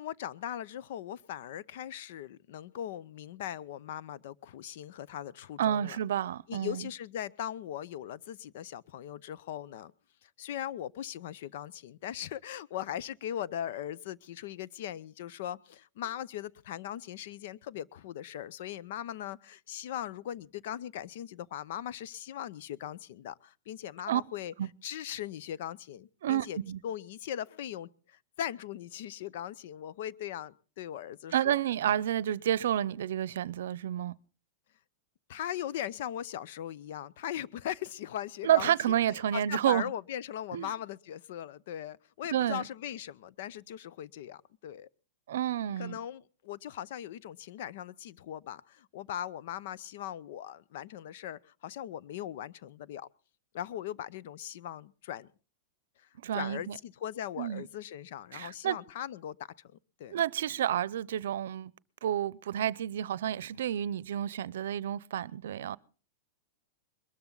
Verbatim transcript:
我长大了之后，我反而开始能够明白我妈妈的苦心和她的初衷嗯，了。是吧？尤尤其嗯。是在当我有了自己的小朋友之后呢，虽然我不喜欢学钢琴，但是我还是给我的儿子提出一个建议，就说妈妈觉得弹钢琴是一件特别酷的事儿，所以妈妈呢，希望如果你对钢琴感兴趣的话，妈妈是希望你学钢琴的，并且妈哦，妈会好。支持你学钢琴，并且提嗯。供一切的费用，赞助你去学钢琴，我会这样对我儿子那那说。你儿子现在就是接受了你的这个选择是吗？他有点像我小时候一样，他也不太喜欢学那他可钢琴，能也成好年之后像反而我变成了我妈妈的角色了，对。我也不知道对。是为什么，但是就是会这样，对。可嗯。能我就好像有一种情感上的寄托吧，我把我妈妈希望我完成的事儿，好像我没有完成得了，然后我又把这种希望转转而转移给寄托在我儿嗯。子身上，然后希望那他能够达成，对。那其实儿子这种不不太积极，好像也是对于你这种选择的一种反对啊。